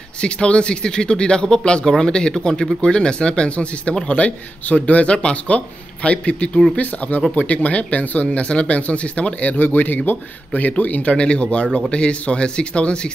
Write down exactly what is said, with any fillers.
six thousand sixty-three to dida hobo plus government hetu contribute korile national pension system or hodai fourteen thousand five hundred five fifty-two rupees apnakor protek mahe pension national pension system or add hoi goi thakibo to hetu internally hobo ar logote he six thousand